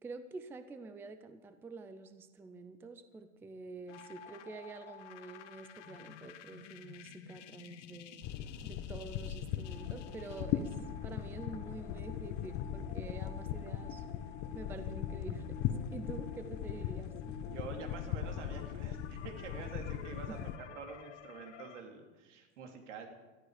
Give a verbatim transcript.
Creo quizá que me voy a decantar por la de los instrumentos porque sí, creo que hay algo muy, muy especial en poder producir música a través de, de todos los instrumentos, pero es, para mí es muy, muy difícil porque ambas ideas me parecen increíbles. ¿Y tú qué preferirías? Yo ya más o menos sabía que, que me ibas a decir que ibas a tocar todos los instrumentos del musical.